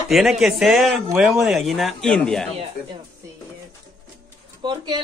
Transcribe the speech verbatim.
Tiene que ser huevo de gallina india. Porque